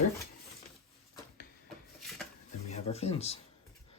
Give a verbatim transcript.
Then we have our fins.